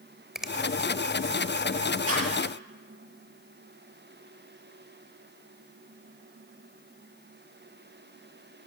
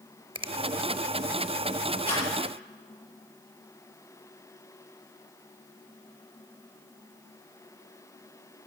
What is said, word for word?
(no speech)